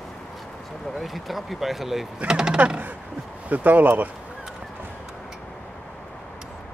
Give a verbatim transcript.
Ze hebben er alleen geen trapje bij geleverd. De touwladder.